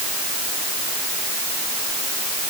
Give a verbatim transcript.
(no speech)